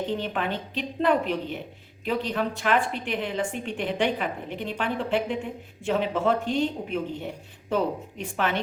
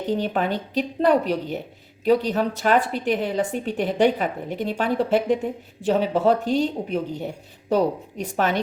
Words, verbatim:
लेकिन ये पानी कितना उपयोगी है, क्योंकि हम छाछ पीते हैं, लस्सी पीते हैं, दही खाते हैं, लेकिन ये पानी तो फेंक देते हैं जो हमें बहुत ही उपयोगी है। तो इस पानी